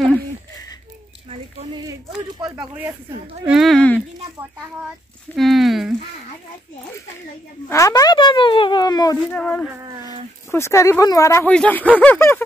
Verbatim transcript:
মালিকনে ওই কল বাগৰি আছিছ উম দিনা বতাহত উম আৰু আছে হেলখন লৈ যাম আবা বাবা মৰি যাম খুশ কাৰিব নোৱাৰা হৈ যাম